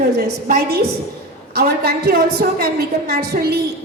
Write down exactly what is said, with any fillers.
By this, our country also can become naturally